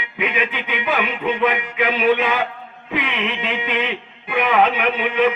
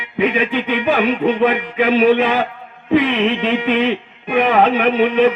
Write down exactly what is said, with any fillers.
విడచితి బంధువర్గముల పీడితి ప్రాణముల